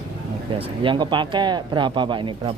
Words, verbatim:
Biasa. Yang kepake berapa Pak ini? Berapa